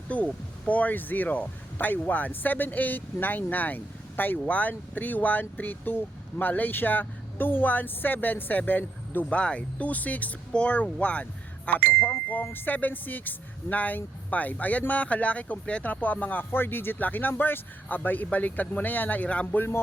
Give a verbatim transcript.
two four zero. Taiwan seven eight nine nine. Taiwan three one three two. Malaysia two one seven seven. Dubai two six four one. At Hong Kong seven six nine five. Ayan mga kalaki, kompleto na po ang mga four digit lucky numbers. Abay, ibaliktad mo na yan, na i-rumble mo